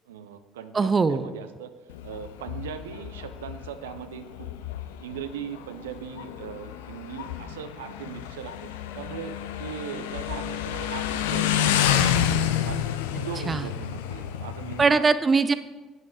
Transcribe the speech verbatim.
अ, content हो. त्यामध्ये असतं. अ, पंजाबी शब्दांचा त्यामध्ये खूप इंग्रजी, पंजाबी, अ, हिंदी असं फार ते मिक्सचर आहे. त्यामुळे ते त्याला अ, असं मी व्हिडिओ अच्छा. बनवले. असं मी पण आता तुम्ही जे